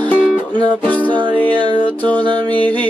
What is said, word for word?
no apostaría toda mi vida.